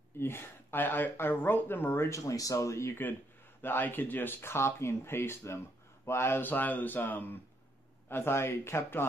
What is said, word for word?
I, I, I wrote them originally so that you could, that I could just copy and paste them. But as I was, um, as I kept on